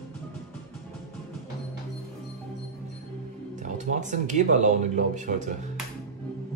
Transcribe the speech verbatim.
Der Automat ist in Geberlaune, glaube ich, heute.